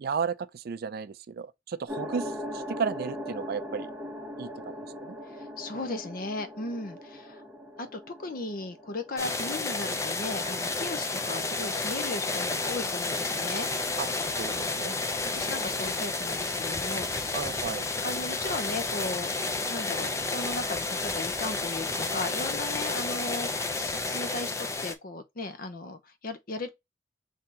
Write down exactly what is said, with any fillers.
柔らかくするじゃないですけど、ちょっとほぐすしてから寝るっていうのがやっぱりいいって感じですかね？そうですね。うん。あと特にこれから冬になるとね、あの、手足とかすごい冷える人も多いと思うんですね。あ、そうですよね。私なんかそういうタイプなんですけれども、はいはい。あの、もちろんね、こう、なんだろう、布団の中に例えば湯たんぽを入れるとか、いろんなね、あの、冷たい人ってこうね、あの、やるやれ